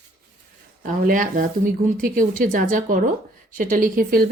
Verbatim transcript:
তাহলে তুমি ঘুম থেকে উঠে যা যা করো সেটা লিখে ফেলবে।